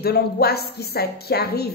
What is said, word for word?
de l'angoisse qui, qui arrive